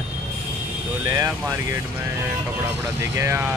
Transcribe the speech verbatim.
तो ले मार्केट में कपड़ा वपड़ा देखे यार।